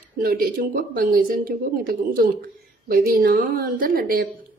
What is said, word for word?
Nội địa Trung Quốc và người dân Trung Quốc người ta cũng dùng, bởi vì nó rất là đẹp.